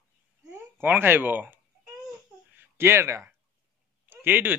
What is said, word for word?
कौन खाइब केटा केइटु